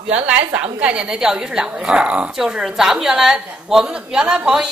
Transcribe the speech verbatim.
原来咱们概念那钓鱼是两回事儿，就是咱们原来我们原来朋友